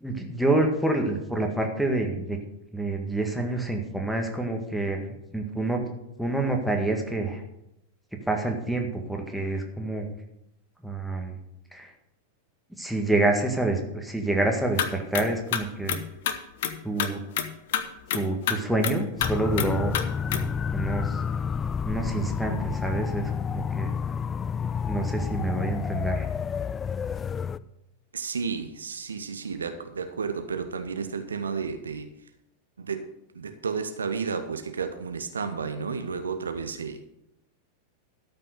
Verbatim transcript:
Yo por, el- por la parte de, de, de diez años en coma es como que tú no, tú no notarías que, que pasa el tiempo porque es como ah, si llegases a des- si llegaras a despertar es como que tu, tu, tu sueño solo duró unos, unos instantes, ¿sabes? Es como que no sé si me voy a entender. Sí, sí, sí, sí, de, ac- de acuerdo, pero también está el tema de, de, de, de toda esta vida, pues que queda como un stand-by, ¿no? Y luego otra vez se,